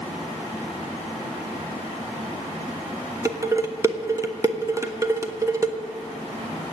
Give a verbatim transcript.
(no speech)